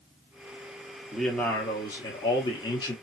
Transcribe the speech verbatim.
Leonardo's and all the ancient